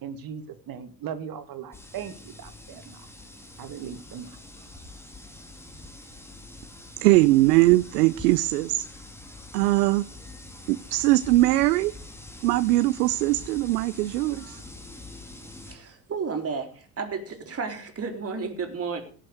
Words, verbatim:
In Jesus' name. Love you all for life. Thank you, Doctor Anna. I release the mic. Amen. Thank you, sis. Uh, Sister Mary, my beautiful sister, the mic is yours. Oh, I'm back. I've been trying. Good morning. Good morning.